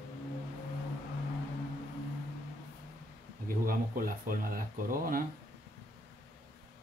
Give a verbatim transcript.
Aquí jugamos con la forma de las coronas.